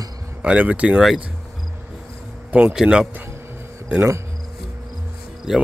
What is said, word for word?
and everything right. Pumpkin up, you know.